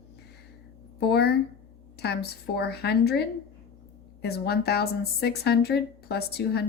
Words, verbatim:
four times four hundred is one thousand six hundred plus two hundred